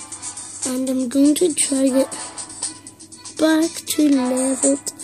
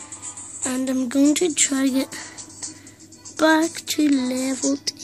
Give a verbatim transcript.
And I'm going to try to get back to level